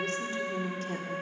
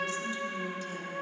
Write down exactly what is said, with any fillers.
Listen to him intently.